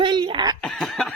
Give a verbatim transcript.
Pilla.